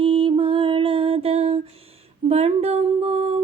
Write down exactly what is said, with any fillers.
ಮಳದ ಬಂಡೊಂಬು